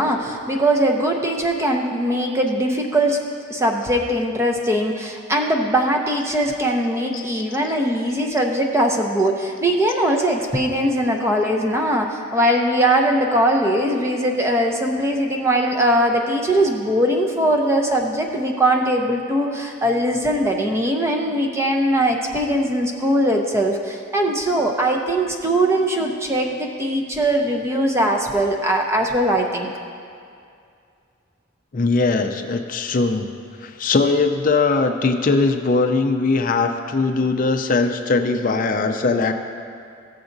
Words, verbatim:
because a good teacher can make a difficult subject interesting, and the bad teachers can make even a easy subject as a bore. We can also experience in the college now, while we are in the college we sit uh, simply sitting while uh, the teacher is boring for the subject, we can't able to uh, listen that, and even we can uh, experience in school itself. And so I think students should check the teacher reviews as well, uh, as well I think. Yes, it's true. So if the teacher is boring, we have to do the self study by ourselves